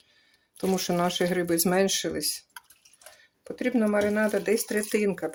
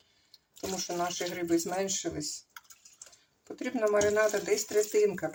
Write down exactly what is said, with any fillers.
тому що наші гриби зменшились. Потрібна маринаду десь третинка.